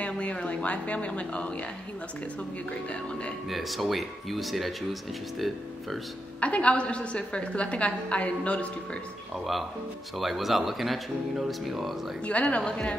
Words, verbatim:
family or like my family, I'm like, oh yeah, he loves kids, he'll be a great dad one day. Yeah, so wait, you would say that you was interested first? I think I was interested first because I think I, I noticed you first. Oh wow. So like, was I looking at you when you noticed me, or I was like? You ended up looking at